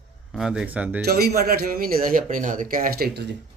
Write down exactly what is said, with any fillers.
ਆ ਦੇਖ ਸਕਦੇ ਚੌਵੀ ਮਾਡਲ ਅੱਠਵੇਂ ਮਹੀਨੇ ਦਾ ਸੀ ਆਪਣੇ ਨਾਂ ਤੇ ਕੈਸ਼ ਟਰੈਕਟਰ 'ਚ